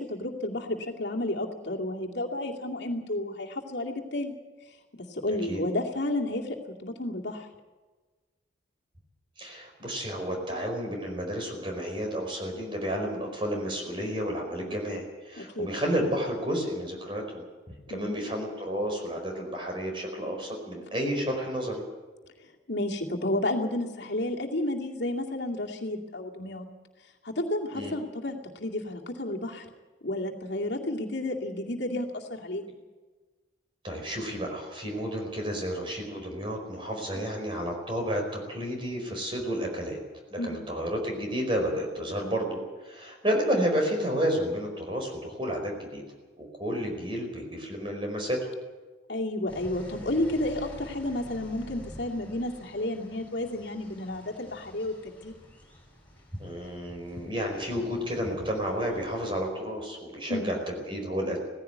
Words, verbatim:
تجربة البحر بشكل عملي أكتر، وهيبدأوا بقى يفهموا قيمته وهيحافظوا عليه بالتالي. بس قُل لي، هو أكيد. ده فعلًا هيفرق في ارتباطهم بالبحر؟ بُصّي، هو التعاون بين المدارس والجمعيات أو الصيادين ده بيعلّم الأطفال المسؤولية والعمل الجماعي، أكيد. وبيخلّي البحر جزء من ذكرياتهم. كمان اهم. بيفهموا التراث والعادات البحرية بشكل أبسط من أي شرح نظري. ماشي، طب هو بقى المدن الساحلية القديمة دي زي مثلًا رشيد أو دمياط، هتفضل محافظة إمم. على الطابع التقليدي في علاقتها بالبحر، والّا التغيرات الجديدة الجديدة دي هتأثر عليهم؟ طيب شوفي بقى، في مدن كده زي رشيد ودمياط محافظة يعني على الطابع التقليدي في الصيد والأكلات، لكن إمم. التغيرات الجديدة بدأت تظهر برضه. غالبًا هيبقى في توازن بين التراث ودخول عادات جديدة، وكل جيل بيضيف لم لمساته. أيوه، أيوه. طب قُل لي كده إيه أكتر حاجة مثلًا ممكن تساعد المدينة الساحلية إن هي توازن يعني بين العادات البحرية والتجديد؟ إمم، يعني في وجود كده مجتمع واعي بيحافظ على التراث وبيشجع إمم. التجديد هو